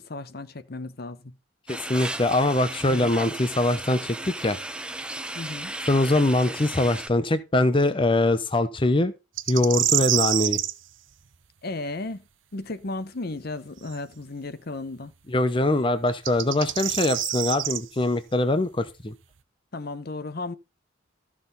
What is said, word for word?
savaştan çekmemiz lazım. Kesinlikle ama bak şöyle mantıyı savaştan çektik ya. Hı hı. Sen o zaman mantıyı savaştan çek. Ben de e, salçayı, yoğurdu ve naneyi. Ee, bir tek mantı mı yiyeceğiz hayatımızın geri kalanında? Yok canım var başkaları da başka bir şey yapsın. Ne yapayım? Bütün yemeklere ben mi koşturayım? Tamam, doğru. Ham